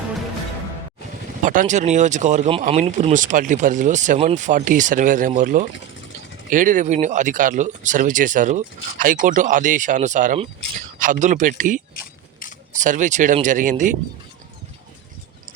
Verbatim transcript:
పటాన్చెరు నియోజకవర్గం అమీన్పూర్ మున్సిపాలిటీ పరిధిలో seven forty survey నెంబర్లో ఏడు రెవెన్యూ అధికారులు సర్వే చేశారు. హైకోర్టు ఆదేశానుసారం హద్దులు పెట్టి సర్వే చేయడం జరిగింది.